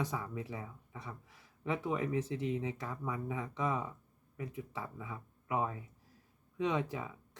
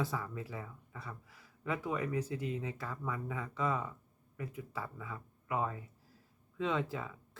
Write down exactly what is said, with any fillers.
สามเม็ดแล้วนะครับและตัว เอ็ม เอ ซี ดี ในกราฟมันนะฮะก็เป็นจุดตัดนะครับรอยเพื่อจะ